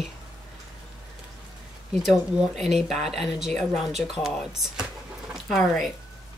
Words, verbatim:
You don't want any bad energy around your cards. All right.